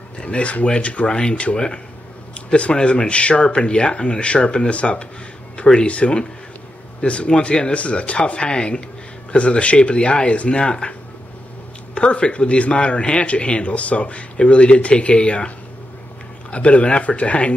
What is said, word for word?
A nice wedge grind to it. This one hasn't been sharpened yet. I'm going to sharpen this up pretty soon. This, once again, this is a tough hang because of the shape of the eye is not perfect with these modern hatchet handles, so it really did take a uh, a bit of an effort to hang